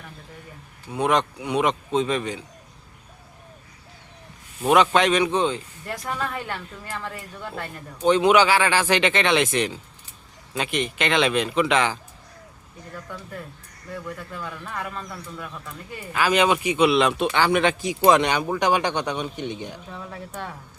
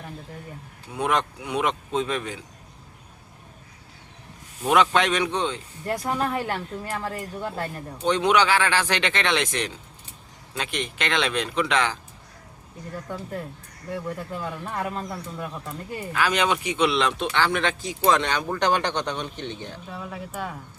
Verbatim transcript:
মোরক মোরক কই পাইবেন মোরক পাইবেন কই দেশা না হইলাম তুমি আমারে জোগাড় লাইনে দাও ওই মোরক আরেটা আছে এটা কাইটা লাইছেন নাকি কাইটা লাইবেন কোনটা এই যে তন্তে লই বই থাকতে পারো না আর মানতাম তোমরা কথা নাকি আমি আবার কি করলাম তো আপনারা কি কোন আমি উল্টা পাল্টা কথা কোন কি লিগা উল্টা পাল্টা কথা